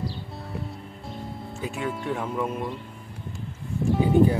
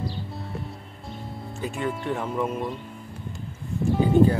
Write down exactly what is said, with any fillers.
এটি একটি রামরঙ্গন। এদিকে